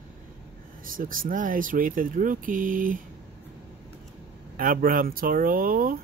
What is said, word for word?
This looks nice. Rated rookie. Abraham Toro.